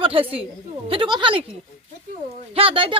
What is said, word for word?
পঠাইছি সেইটো কথা নেকি হে দাই